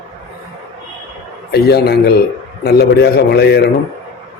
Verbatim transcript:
ஐயா, நாங்கள் நல்லபடியாக மலை ஏறணும்.